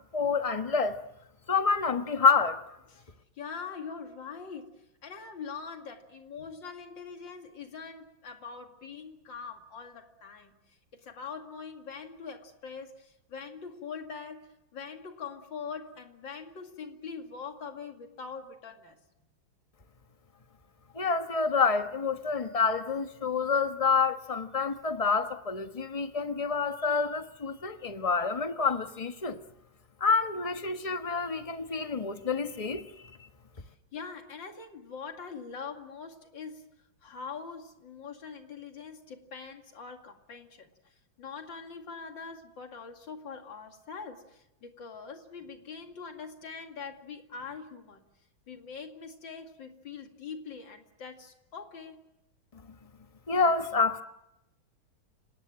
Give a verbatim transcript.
whole and less from an empty heart. Yeah, you're right. And I have learned that emotional intelligence isn't about being calm all the time. It's about knowing when to express, when to hold back, when to comfort, and when to simply walk away without bitterness. Yes, you're right. Emotional intelligence shows us that sometimes the best apology we can give ourselves is choosing environment conversations and relationship where we can feel emotionally safe. Yeah, and I think what I love most is how s- emotional intelligence depends on compassion, not only for others but also for ourselves, because we begin to understand that we are human. We make mistakes, we feel deeply, and that's okay. Yes, absolutely.